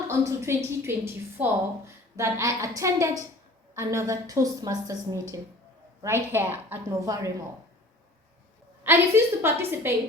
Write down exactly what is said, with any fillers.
until twenty twenty-four that I attended another Toastmasters meeting right here at Nova Remo. I refused to participate